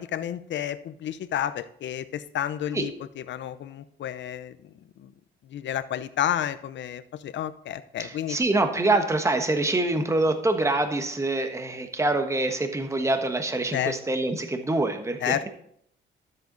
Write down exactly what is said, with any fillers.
Praticamente pubblicità, perché testandoli Sì. potevano comunque, mhmm, dire la qualità e come face ah okay, okay, quindi Sì, no, più che altro sai, se ricevi un prodotto gratis, è chiaro che sei più invogliato a lasciare cinque Certo. stelle anziché due, Cer perché